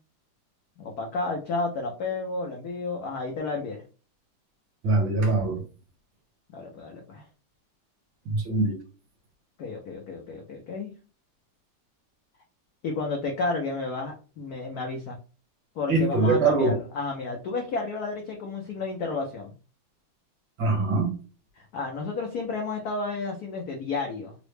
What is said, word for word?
O para acá, el chat, te la pego, la envío. Ah, ahí te la envié. Dale, ya la abro. Dale, pues, dale, pues. Un segundito. Ok, ok, ok, ok, ok, ok. Y cuando te cargue me vas, me, me avisas. Porque Listo, vamos a cambiar. Ah, mira, tú ves que arriba a la derecha hay como un signo de interrogación. Ajá. Ah, nosotros siempre hemos estado haciendo este diario.